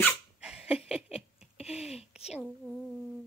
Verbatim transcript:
Cute.